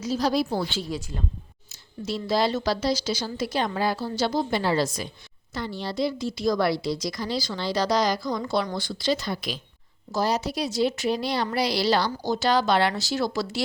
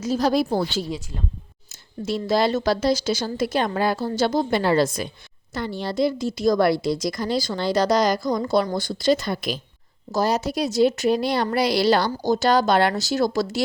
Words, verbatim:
ভাবেই পৌঁছে গিয়েছিলাম। দীনদয়াল উপাধ্যায় স্টেশন থেকে আমরা এখন যাব বেনারসে, তানিয়াদের দ্বিতীয় বাড়িতে, যেখানে সোনাই দাদা এখন কর্মসূত্রে থাকে। গয়া থেকে যে ট্রেনে আমরা এলাম ওটা বারাণসীর ওপর দিয়ে